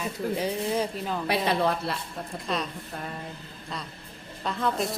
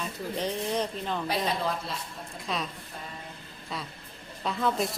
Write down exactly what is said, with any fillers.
ถูกเด้อพี่น้องไปตลอดละค่ะค่ะปลาเฮาไป